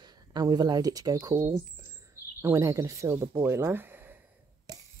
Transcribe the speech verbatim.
and we've allowed it to go cool, and we're now going to fill the boiler.